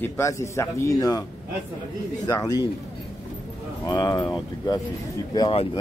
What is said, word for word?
C'est pas, c'est sardines. Ah, sardines. Sardines. Ouais, en tout cas, c'est super agréable.